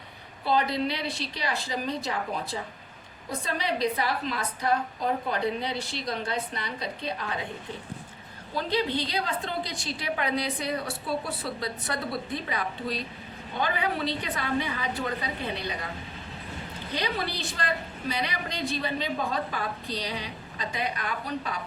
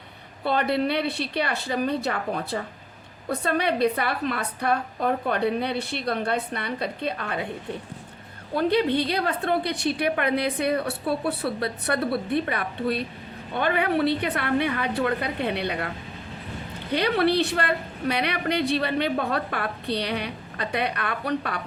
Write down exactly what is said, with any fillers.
कौंडिन्य ऋषि के आश्रम में जा पहुंचा। उस समय बैसाख मास था और कौंडिन्य ऋषि गंगा स्नान करके आ रहे थे। उनके भीगे वस्त्रों के छींटे पड़ने से उसको कुछ सद्बुद्धि प्राप्त हुई और वह मुनि के सामने हाथ जोड़कर कहने लगा, हे मुनीश्वर, मैंने अपने जीवन में बहुत पाप किए हैं, अतः आप उन पाप